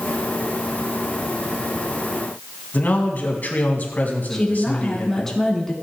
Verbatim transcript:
The knowledge of Treon's presence in the vicinity. She did not have much money to